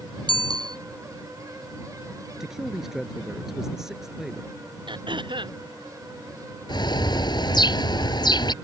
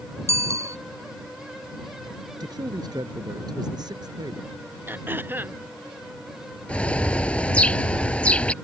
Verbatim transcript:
To kill these dreadful birds was the sixth labor.